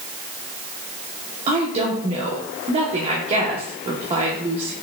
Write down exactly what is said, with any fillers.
"I don't know. Nothing, I guess," replied Lucy.